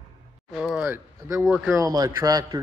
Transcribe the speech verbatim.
All right, I've been working on my tractor